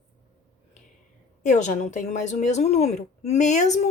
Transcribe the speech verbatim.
eu já não tenho mais o mesmo número, mesmo